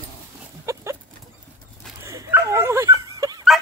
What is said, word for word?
Oh my.